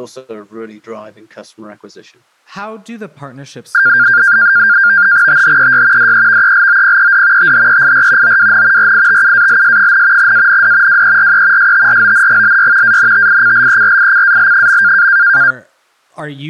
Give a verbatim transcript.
also really driving customer acquisition. How do the partnerships fit into this marketing plan, especially when you're dealing with, you know, a partnership like Marvel, which is a different type of uh, audience than potentially your, your usual uh, customer? Are are you